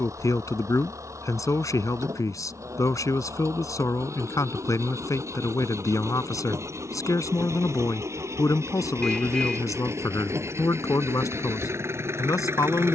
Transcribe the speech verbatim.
to appeal to the brute, and so she held her peace, though she was filled with sorrow in contemplating the fate that awaited the young officer, scarce more than a boy, who had impulsively revealed his love for her, moored toward the west coast, and thus following